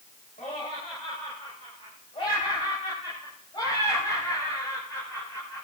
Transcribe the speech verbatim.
(no speech)